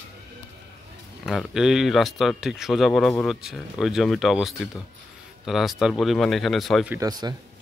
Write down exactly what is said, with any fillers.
আর এই রাস্তার ঠিক সোজা বরাবর হচ্ছে ওই জমিটা অবস্থিত। তো রাস্তার পরিমাণ এখানে ছয় ফিট আছে।